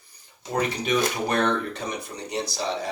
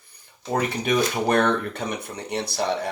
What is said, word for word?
Or you can do it to where you're coming from the inside out.